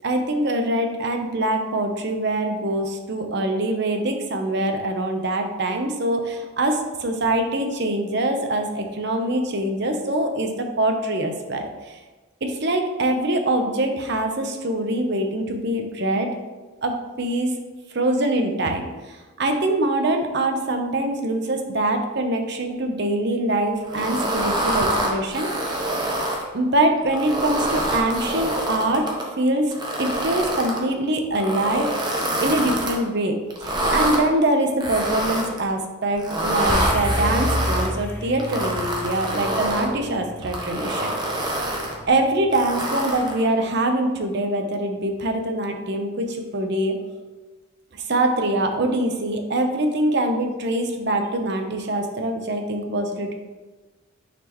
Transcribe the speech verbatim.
I think uh, red and black pottery ware goes to early Vedic somewhere around that time. So as society changes, as economy changes, so is the pottery as well. It's like every object has a story waiting to be read, a piece frozen in time. I think modern art sometimes loses that connection to daily life and spiritual expression, but when it comes to ancient art feels it feels completely alive in a different way. And then there is the performance aspect, like the dance forms or theatre in India, like the Natya Shastra tradition. Every dance form that we are having today, whether it be Bharatanatyam, Kuchipudi, Satriya, Odissi, everything can be traced back to Natya Shastra, which I think was written